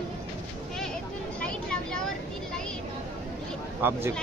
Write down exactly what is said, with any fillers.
हे इथून लाईट लावल्यावर ती लाईट ऑब्जेक्ट